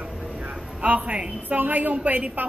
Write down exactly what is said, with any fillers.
Okay. So, ngayon pwede pa